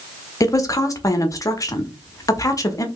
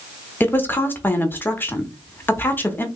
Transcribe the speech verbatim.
It was caused by an obstruction, a patch of